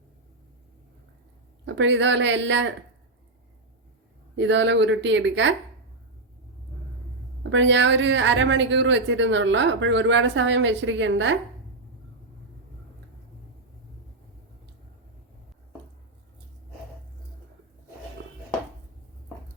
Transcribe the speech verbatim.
അപ്പോൾ ഇതുപോലെ എല്ലാം ഇതുപോലെ ഉരുട്ടിയെടുക്കാം. അപ്പോൾ ഞാൻ ഒരു അരമണിക്കൂർ വെച്ചിരുന്നുള്ളൂ. അപ്പോൾ ഒരുപാട് സമയം വെച്ചിരിക്കണ്ട.